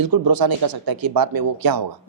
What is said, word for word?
बिल्कुल भरोसा नहीं कर सकता कि बाद में वो क्या होगा।